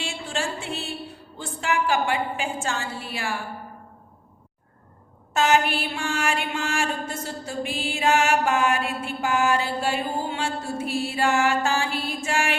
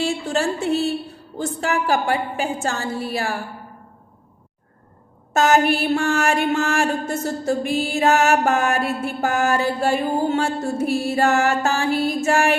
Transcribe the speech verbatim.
ने तुरंत ही उसका कपट पहचान लिया। ताहि मारि मारुत सुत बीरा, बारिधि पार गयो मत धीरा, ताहि जाय